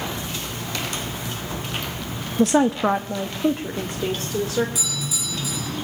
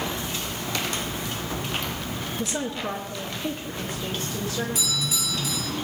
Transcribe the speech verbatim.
The son's brought the picture in space to the circle.